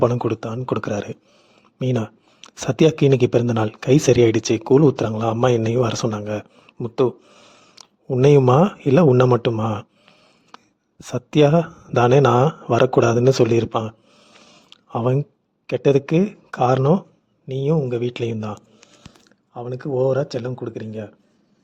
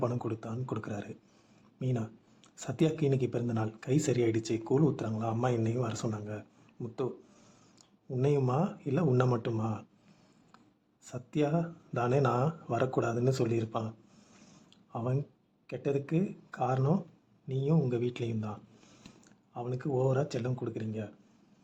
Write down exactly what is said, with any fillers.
பணம் கொடுத்தான்னு கொடுக்குறாரு. மீனா, சத்யாக்கு இன்னைக்கு பிறந்த நாள், கை சரியாயிடுச்சு, கூழ் ஊற்றுறாங்களா, அம்மா என்னையும் வர சொன்னாங்க. முத்து, உன்னையுமா இல்லை உன்னை மட்டுமா? சத்யா தானே நான் வரக்கூடாதுன்னு சொல்லியிருப்பான். அவன் கெட்டதுக்கு காரணம் நீயும் உங்கள் வீட்லேயும் தான். அவனுக்கு ஓவராக செல்லம் கொடுக்குறீங்க.